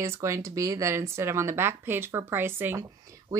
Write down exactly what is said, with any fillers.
is going to be that instead of on the back page for pricing, we